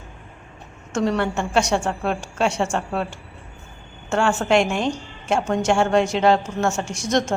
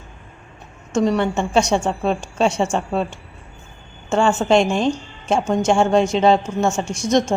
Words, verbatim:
तुम्ही म्हणता कशाचा कट कशाचा कट, तर असं काही नाही की आपण जी हरभऱ्याची डाळ पुरणासाठी शिजवतो